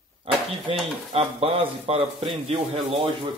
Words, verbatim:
Aqui vem a base para prender o relógio